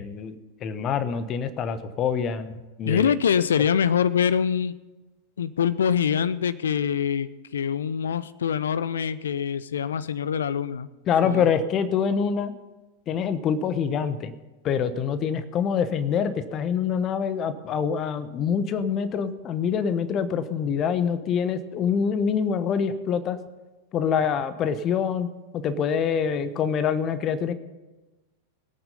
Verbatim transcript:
el, el mar no tienes talasofobia. Yo creo que sería mejor ver un, un pulpo gigante que, que un monstruo enorme que se llama Señor de la Luna. Claro, pero es que tú en una tienes el pulpo gigante, pero tú no tienes cómo defenderte. Estás en una nave a, a, a muchos metros, a miles de metros de profundidad y no tienes un mínimo error y explotas por la presión o te puede comer alguna criatura.